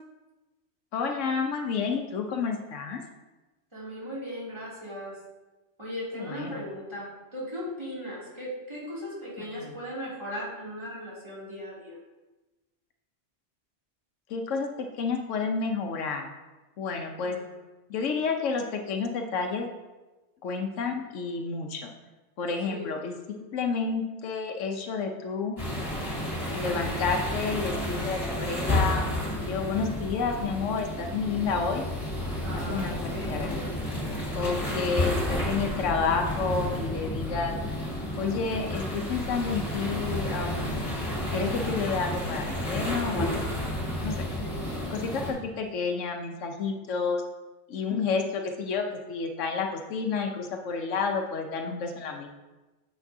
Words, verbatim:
Hola, muy bien. ¿Y tú cómo estás? También muy bien, gracias. Oye, Qué tengo una bueno. pregunta. ¿Tú qué opinas? ¿Qué, qué cosas pequeñas Cuéntame. pueden mejorar en una relación día a día? ¿Qué cosas pequeñas pueden mejorar? Bueno, pues yo diría que los pequeños detalles cuentan y mucho. Por ejemplo, Sí, el simplemente hecho de tú levantarte y decirle a tu pareja, qué sé yo, buenos días, mi amor, estás muy linda hoy, hace una ay, gran sí, diferencia. O que estés en el trabajo y le digas, oye, estoy pensando en ti, am, ¿quieres que te lleve algo para la cena o algo así? No sé, cositas así pequeñas, mensajitos y un gesto, qué sé yo, que si está en la cocina y cruza por el lado, pues darle un beso en la mejilla.